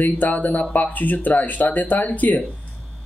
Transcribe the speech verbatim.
deitada na parte de trás, tá? Detalhe que